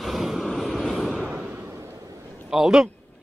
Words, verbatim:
Aldım.